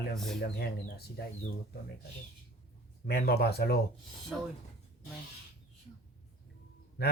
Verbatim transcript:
เรื่องเหือเรื่องแห้งนี่นะสิได้อยู่ตัวนี้ก็ได้แม่นบ่บาสโลโดยแม่น